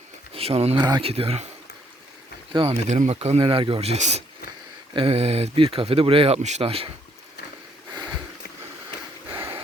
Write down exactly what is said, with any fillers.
Şu an onu merak ediyorum. Devam edelim bakalım neler göreceğiz. Evet, bir kafede buraya yapmışlar.